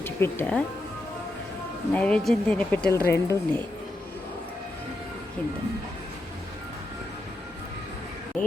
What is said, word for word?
పిట్ట నైవేద్యం తినే పిట్టలు రెండు ఉన్నాయి కింద.